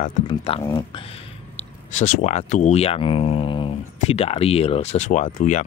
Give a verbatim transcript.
tentang sesuatu yang tidak real, sesuatu yang